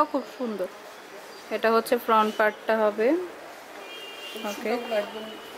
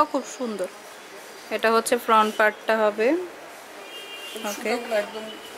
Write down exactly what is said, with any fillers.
খুব সুন্দর। এটা হচ্ছে ফ্রন্ট পার্টটা হবে। ওকে, একদম